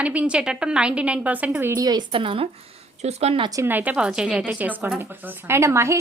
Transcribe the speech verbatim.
అనిపించేటట్టు ninety nine percent video ఇస్తున్నాను, చూసుకొని నచ్చింది అయితే పర్చేజ్ అయితే చేసుకోండి. అండ్ మహేష్